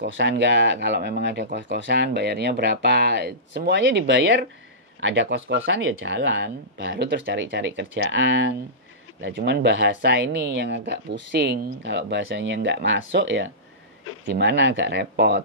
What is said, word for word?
kos-kosan nggak? Kalau memang ada kos-kosan, bayarnya berapa? Semuanya dibayar. Ada kos-kosan ya jalan, baru terus cari-cari kerjaan. Nah cuman bahasa ini yang agak pusing. Kalau bahasanya nggak masuk ya gimana, agak repot.